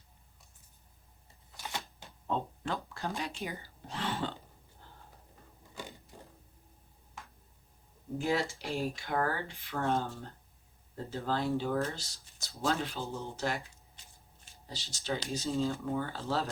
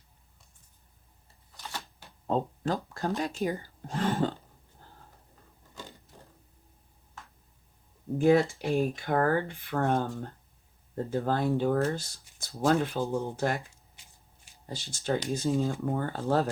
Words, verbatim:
Oh, nope, come back here. Get a card from the Divine Doors. It's a wonderful little deck. I should start using it more. I love it.